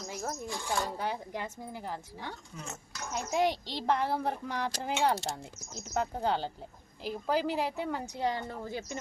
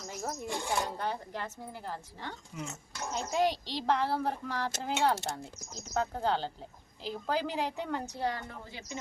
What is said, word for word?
ఇగో ఇది సగం గ్యాస్ మీదనే కాల్చిన అయితే ఈ భాగం వరకు మాత్రమే కాలుతుంది, ఇటు పక్క కాలట్లే. ఇక పొయ్యి మీద అయితే మంచిగా నువ్వు చెప్పిన